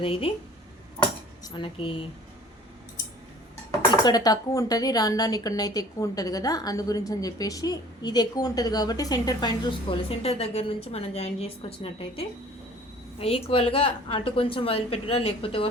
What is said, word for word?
ఇది మనకి ఇక్కడ తక్కువ ఉంటుంది, రాను రాను ఇక్కడనైతే ఎక్కువ ఉంటుంది కదా, అందు గురించి అని చెప్పేసి ఇది ఎక్కువ ఉంటుంది కాబట్టి సెంటర్ పాయింట్ చూసుకోవాలి. సెంటర్ దగ్గర నుంచి మనం జాయిన్ చేసుకొచ్చినట్టయితే ఈక్వల్గా అటు కొంచెం వదిలిపెట్టరా, లేకపోతే